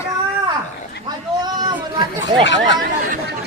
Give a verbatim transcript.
Aduh,